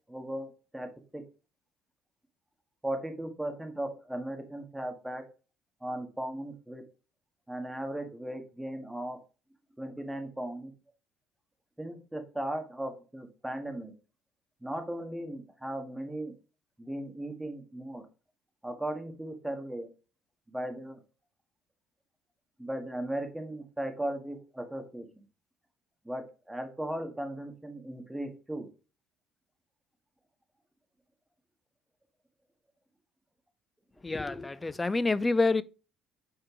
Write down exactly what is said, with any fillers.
Over statistics, forty-two percent of Americans have pets on pounds with an average weight gain of twenty-nine pounds. Since the start of the pandemic, not only have many been eating more, according to survey by the by the American Psychology Association, but alcohol consumption increased too. Yeah, that is. I mean, everywhere